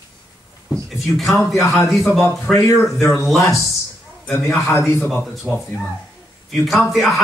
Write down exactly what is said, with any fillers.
If you count the ahadith about prayer, they're less than the ahadith about the twelfth Imam. If you count the ahadith